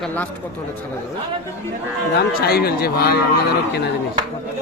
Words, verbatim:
Last কত হলে ছাড়া যাবে? দাম চাই ফেলছে ভাই, আমাদেরও কেনা জিনিস।